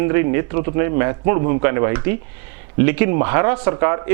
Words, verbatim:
नेतृत्व ने महत्वपूर्ण भूमिका निभाई थी, लेकिन महाराष्ट्र सरकार